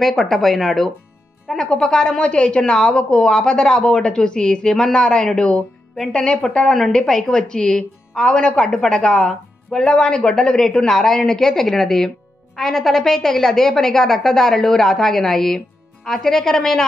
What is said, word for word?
Pay కొట్టబోయినాడు. తనకు ఉపకారమో చేయుచున్న ఆవుకు ఆపద రాబోవట చూసి శ్రీమన్నారాయణుడు వెంటనే పుట్టల నుండి పైకి వచ్చి ఆవునకు అడ్డుపడగా గొల్లవాని గొడ్డల వ్రేటు నారాయణునికే తగిలినది. ఆయన తలపై తగిలి అదే పనిగా రక్తధారలు రాతాగినాయి. ఆశ్చర్యకరమైన